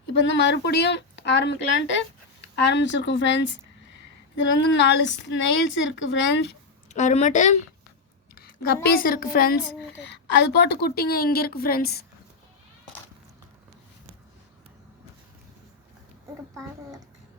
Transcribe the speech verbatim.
இப்போ வந்து மறுபடியும் ஆரம்பிக்கலான்ட்டு ஆரம்பிச்சிருக்கோம் ஃப்ரெண்ட்ஸ். இதில் வந்து நாலு ஸ்னெயில்ஸ் இருக்குது ஃப்ரெண்ட்ஸ், அப்புறமேட்டு கப்பீஸ் இருக்குது ஃப்ரெண்ட்ஸ், அது போட்டு குட்டிங்க இங்கே இருக்குது ஃப்ரெண்ட்ஸ்.